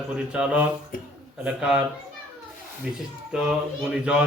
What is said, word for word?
পরিচালক, এলাকার বিশিষ্ট গুণীজন